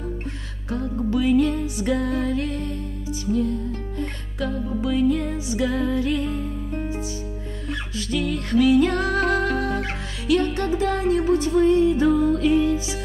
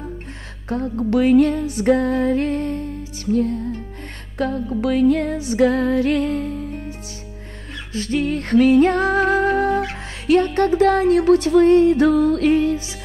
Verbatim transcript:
Как бы не сгореть мне, как бы не сгореть. Жди меня, я когда-нибудь выйду из